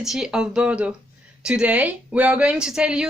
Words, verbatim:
City of Bordeaux. Today, we are going to tell you